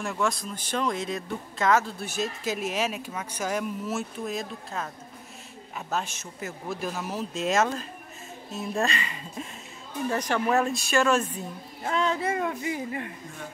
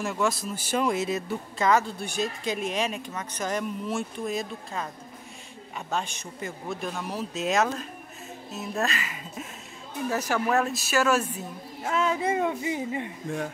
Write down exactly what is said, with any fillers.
O negócio no chão, ele é educado do jeito que ele é, né? Que o Maxwell é muito educado. Abaixou, pegou, deu na mão dela, ainda, ainda chamou ela de cheirosinho. Ah, né, meu filho? É.